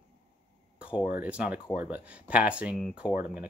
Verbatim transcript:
chord. It's not a chord, but passing chord I'm going to